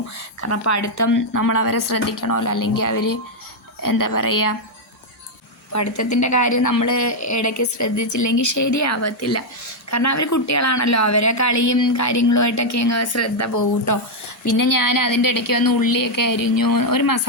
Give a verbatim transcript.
കാരണം പഠിത്തം നമ്മളവരെ ശ്രദ്ധിക്കണമല്ലോ, അല്ലെങ്കിൽ അവർ എന്താ പറയുക, പഠിത്തത്തിൻ്റെ കാര്യം നമ്മൾ ഇടയ്ക്ക് ശ്രദ്ധിച്ചില്ലെങ്കിൽ ശരിയാവത്തില്ല. കാരണം അവർ കുട്ടികളാണല്ലോ, അവരെ കളിയും കാര്യങ്ങളുമായിട്ടൊക്കെ അങ്ങ് ശ്രദ്ധ പോകും കേട്ടോ. പിന്നെ ഞാൻ അതിൻ്റെ ഇടയ്ക്ക് വന്ന് ഉള്ളിയൊക്കെ അരിഞ്ഞു, ഒരു മസാല